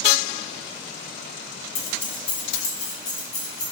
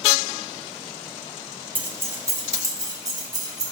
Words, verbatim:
(no speech)